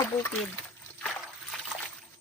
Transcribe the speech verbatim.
sa bukid.